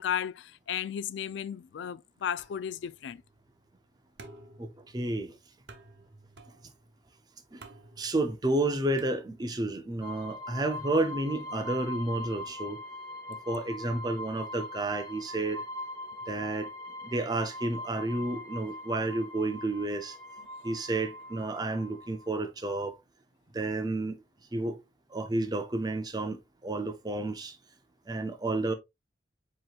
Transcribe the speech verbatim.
card and his name in uh, passport is different. Okay. So those were the issues. Now, I have heard many other rumors also. For example, one of the guy he said that they asked him, "Are you, no? Why are you going to U S?" He said, "No, I am looking for a job." Then he wo- or his documents on all the forms and all the